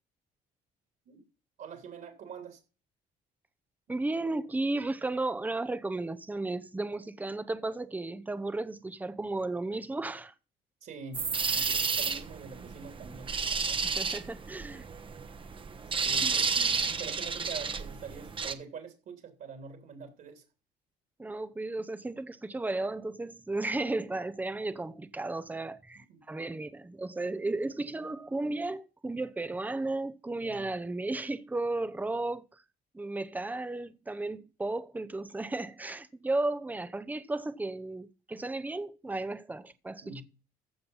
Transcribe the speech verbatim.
Hola Jimena, ¿cómo andas? Bien, aquí buscando nuevas recomendaciones de música. ¿No te pasa que te aburres de escuchar como lo mismo? Sí, me pasa lo mismo y a los vecinos también. Sí, pero ¿qué música te gustaría es- o de cuál escuchas para no recomendarte de eso? No, pues, o sea, siento que escucho variado, entonces está, sería medio complicado. O sea, a ver, mira, o sea, he, he escuchado cumbia, cumbia peruana, cumbia de México, rock, metal, también pop. Entonces, yo, mira, cualquier cosa que, que suene bien, ahí va a estar, para escuchar.